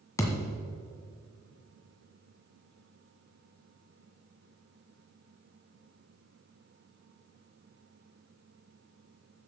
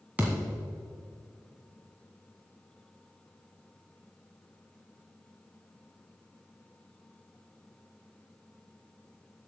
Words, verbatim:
(no speech)